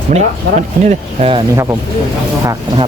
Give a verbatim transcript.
มานี่มานี่เลยเออนี่ครับผมผักนะครับ